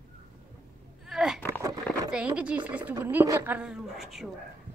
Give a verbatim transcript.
За ингэж хийслээс зүгээр нэг нэг гараар үргэж юу.